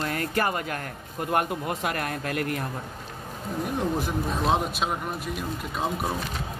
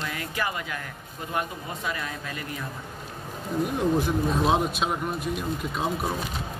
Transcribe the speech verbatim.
क्या वजह है? कोतवाल तो बहुत सारे आए हैं पहले भी यहाँ पर। नहीं, लोगों से व्यवहार अच्छा रखना चाहिए, उनके काम करो।